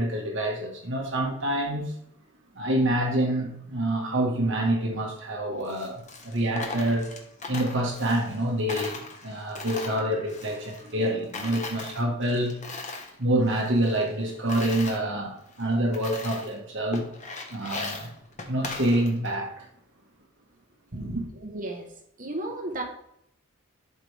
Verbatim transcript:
medical devices. You know, sometimes I imagine uh, how humanity must have uh, reacted in the first time. You know, they uh, they saw their reflection clearly. You know, it must have felt more magical, like discovering uh, another version of themselves. Uh, you know, staring back. Yes, you know that